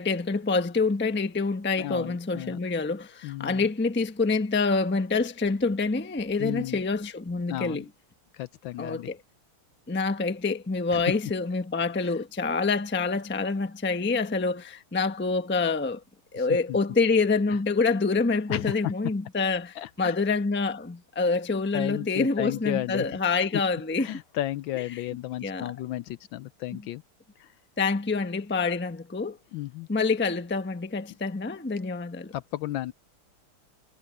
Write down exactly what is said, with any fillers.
ఎందుకంటే పాజిటివ్ ఉంటాయి, నెగెటివ్ ఉంటాయి అవును. కామన్ సోషల్ అవును. మీడియాలో. హ్మ్. అన్నిటిని తీసుకునేంత మెంటల్ స్ట్రెంత్ ఉంటేనే ఏదైనా హ్మ్. చేయొచ్చు అవును. ముందుకెళ్ళి. ఖచ్చితంగా అండి. ఓకే. నాకైతే మీ వాయిస్, మీ పాటలు చాలా, చాలా, చాలా నచ్చాయి. అసలు నాకు ఒక ఎ ఒత్తిడి ఏదన్నా ఉంటే గూడా దూరం అయిపోతదేమో ఇంత మధురంగా ఆహ్, చెవులలో థాంక్ యూ. తేనె థాంక్ యూ పోసినంత అండి. హాయిగా ఉంది. థాంక్ యూ అండి. ఎంత మంచి యాహ్! కాంప్లిమెంట్స్ ఇచ్చినందుకు థాంక్ యూ. థాంక్ యూ అండి పాడినందుకు. హుహు. మళ్ళీ కలుద్దామండి ఖచ్చితంగా. ధన్యవాదాలు. తప్పకుండా